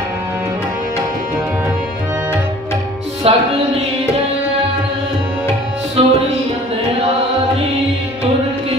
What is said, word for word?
सगली